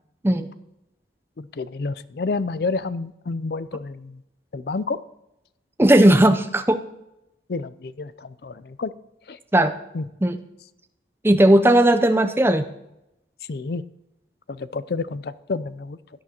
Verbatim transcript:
Mm. Porque ni los señores mayores han, han vuelto del, del banco. Del banco. Y los niños están todos en el cole. Claro. Mm. ¿Y te gustan las artes marciales? Sí, los deportes de contacto me gustan.